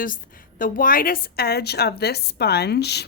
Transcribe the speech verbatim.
use the widest edge of this sponge